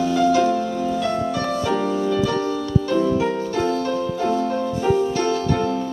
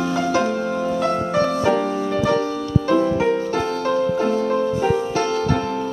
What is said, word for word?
(no speech)